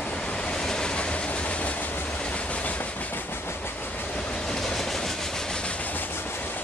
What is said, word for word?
(no speech)